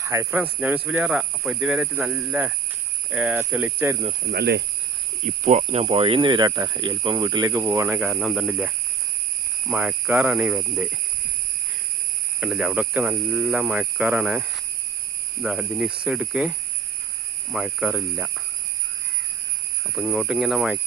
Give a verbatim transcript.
Hi friends, ഞാൻ മിസ്ലിയാറ. അപ്പോൾ ഇതുവരെയായിട്ട് നല്ല തെളിച്ചായിരുന്നു. എന്നല്ലേ ഇപ്പോൾ ഞാൻ പോയിന്ന് വരാട്ടെ. ചിലപ്പം വീട്ടിലേക്ക് പോവാണ്. കാരണം എന്താണ്ടില്ല, മഴക്കാറാണ് ഈ വരുന്നത്. കണ്ടില്ല, അവിടെയൊക്കെ നല്ല മഴക്കാറാണ്. ഇതാ ഇതിൻ്റെ ഇസെടുക്ക് മഴക്കാറില്ല. അപ്പം ഇങ്ങോട്ട് ഇങ്ങനെ മഴ